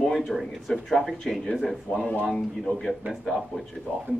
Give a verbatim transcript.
monitoring it. So if traffic changes, if one oh one, you know, get messed up, which it often